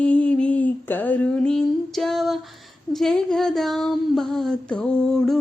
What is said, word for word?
కరుణించవా జగదాంబ తోడు